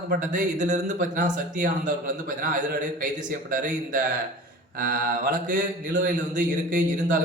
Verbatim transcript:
பட்டது. இதிலிருந்து பார்த்தீங்கன்னா சக்தி ஆனந்த் அவர்கள் வந்து பார்த்தீங்கன்னா அதிரடியாக கைது செய்யப்பட்டார். இந்த வழக்கு நிலுவையில் வந்து இருக்குது. இருந்தாலும்